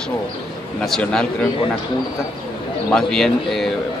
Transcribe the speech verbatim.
Nacional, creo en Conaculta, más bien eh,